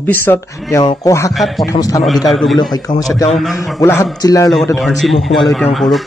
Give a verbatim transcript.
বিশ্বত তেওঁ ক শাখাত প্ৰথম স্থান অধিকাৰ কৰিবলৈ সক্ষম হৈছে তেওঁ গোলাঘাট জিলাৰ লগতে ধনশিৰি মহকুমালৈ তেওঁ গৌৰৱ